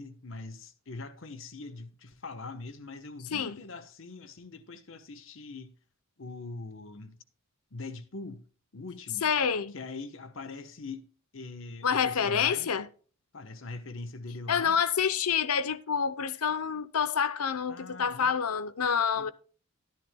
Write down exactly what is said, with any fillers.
mas eu já conhecia de, de falar mesmo, mas eu vi um Sim. pedacinho, assim, depois que eu assisti o Deadpool, o último, que Sei. aí aparece é, Uma o personagem, referência? parece uma referência dele Eu não lá. assisti Deadpool, por isso que eu não tô sacando o que tu tá Ah, falando. Não,